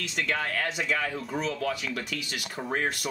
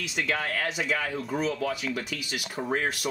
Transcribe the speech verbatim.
Batista guy, as a guy who grew up watching Batista's career sort